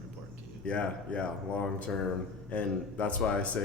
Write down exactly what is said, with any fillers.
important to you. Yeah, yeah, long term. And that's why I say